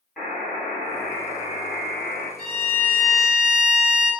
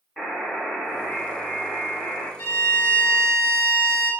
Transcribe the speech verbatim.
(no speech)